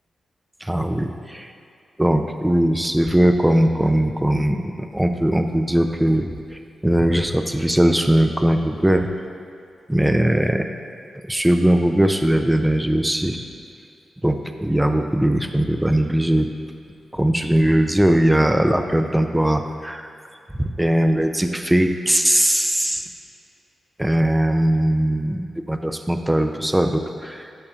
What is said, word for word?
Ah oui. Donc, oui, c'est vrai, comme, comme, comme on peut, on peut dire que l'intelligence artificielle c'est un grand progrès, mais ce grand progrès soulève des dangers aussi. Donc, il y a beaucoup de risques qu'on ne peut pas négliger. Comme tu viens de le dire, il y a la perte d'emploi, et les deepfakes, euh, dépendance mentale, tout ça. Donc,